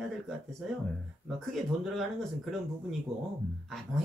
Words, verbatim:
해야 될 것 같아서요. 네. 뭐 크게 돈 들어가는 것은 그런 부분이고 음. 아, 뭐